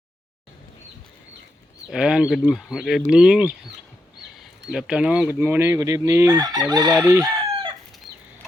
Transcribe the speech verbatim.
And good, good evening, good afternoon, good morning, good evening everybody.